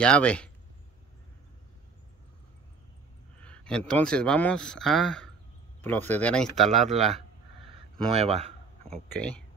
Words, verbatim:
llave. Entonces vamos a proceder a instalar la nueva. Ok.